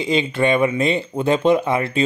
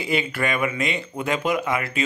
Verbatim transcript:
एक ड्राइवर ने उदयपुर आरटीओ